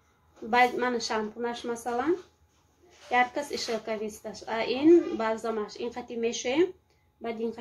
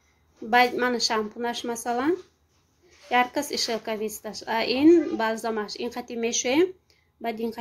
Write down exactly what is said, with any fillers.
Baik mana şampunaş masalan. Яркость и шелковистость. А ин бальзамаш. Ин хати мешуем. Баъд ин